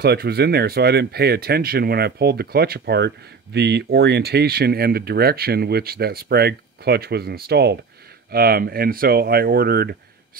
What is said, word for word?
clutch was in there, so I didn't pay attention when I pulled the clutch apart, the orientation and the direction which that Sprague clutch was installed. Um, and so I ordered